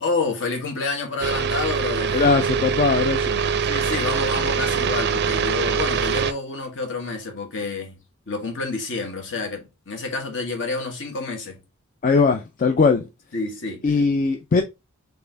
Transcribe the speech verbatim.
Oh, feliz cumpleaños por adelantado, brother. Gracias, papá, gracias. Sí, sí, vamos, vamos casi igual, porque yo, bueno, yo llevo unos que otros meses, porque lo cumplo en diciembre, o sea que en ese caso te llevaría unos cinco meses. Ahí va, tal cual. Sí, sí. Y, pe-